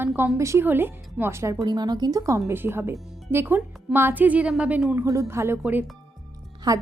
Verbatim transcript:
কম বেশি হলে মশলার পরিমাণও কিন্তু কম বেশি হবে। দেখুন মাছে যেরমভাবে নুন হলুদ ভালো করে হাত